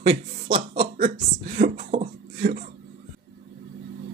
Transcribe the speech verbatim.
Wait, flowers?